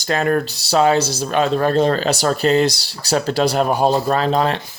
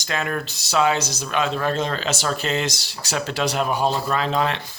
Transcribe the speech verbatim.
standard size as the, uh, the regular S R Ks, except it does have a hollow grind on it.